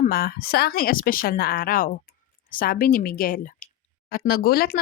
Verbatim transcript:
Ma, sa aking espesyal na araw, sabi ni Miguel. At nagulat